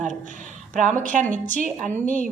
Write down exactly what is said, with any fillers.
ప్రాముఖ్యాన్ని ఇచ్చి అన్ని